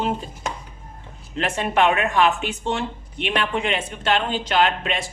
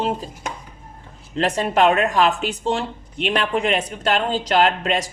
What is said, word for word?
लहसुन powder half tea spoon. ये मैं आपको जो रेसिपी बता रहा हूँ ये चार ब्रेस्ट